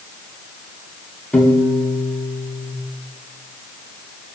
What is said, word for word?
(no speech)